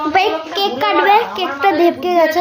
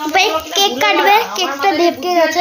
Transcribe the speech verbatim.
Cake কাটবে, কেকটা ঢেপকে গেছে।